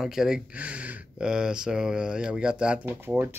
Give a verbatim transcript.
I'm kidding. Uh, so uh, yeah, we got that to look forward to.